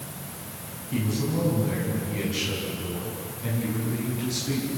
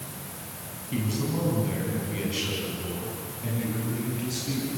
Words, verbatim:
He was alone there when he had shut the door, and he relieved his feet.